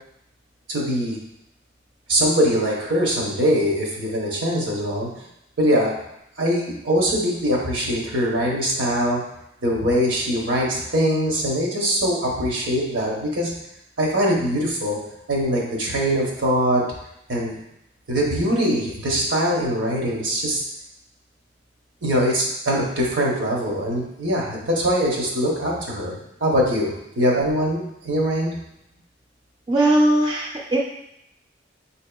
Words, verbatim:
to be somebody like her someday, if given a chance as well. But yeah, I also deeply appreciate her writing style, the way she writes things, and I just so appreciate that because I find it beautiful. I mean, like the train of thought and the beauty, the style in writing. It's just, you know, it's at a different level, and yeah, that's why I just look up to her. How about you? Do you have anyone in your mind? Well, it